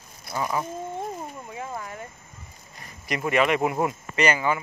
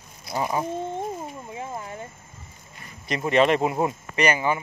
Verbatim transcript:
เอาเอามันย่างลายเลยกินผู้เดียวเลยพุ่นพุ่นเปียงเอา